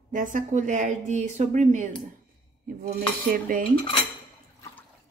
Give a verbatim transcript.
dessa colher de sobremesa. Eu vou mexer bem.